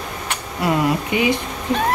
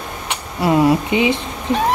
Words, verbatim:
А, окей.